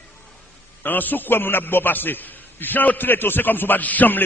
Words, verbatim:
En sous quoi mon a bon passé. Jean traité c'est comme si on pas jamais